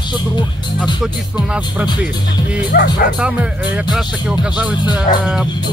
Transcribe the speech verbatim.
хто друг, а хто дійсно в нас брати. І братами якраз таки оказалися